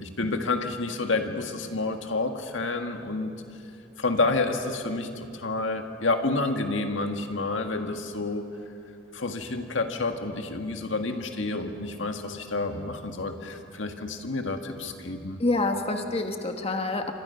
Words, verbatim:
Ich bin bekanntlich nicht so der große Smalltalk-Fan und von daher ist das für mich total, ja, unangenehm manchmal, wenn das so vor sich hin plätschert und ich irgendwie so daneben stehe und nicht weiß, was ich da machen soll. Vielleicht kannst du mir da Tipps geben. Ja, das verstehe ich total.